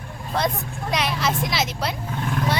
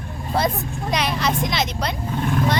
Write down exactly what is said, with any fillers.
first नाही अशी नाही पण